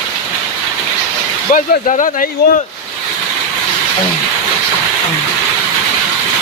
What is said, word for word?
बस बस, दादा नाही हो.